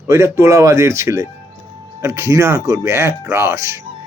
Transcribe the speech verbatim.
ওইটা তোলাবাজের ছেলে, আর ঘৃণা করবে এক রাশ।